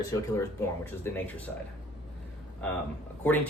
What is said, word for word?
serial killer is born, which is the nature side. Um, according